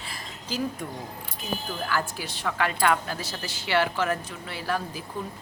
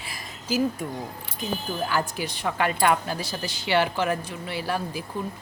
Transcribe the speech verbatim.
কিন্তু কিন্তু আজকের সকালটা আপনাদের সাথে শেয়ার করার জন্য এলাম। দেখুন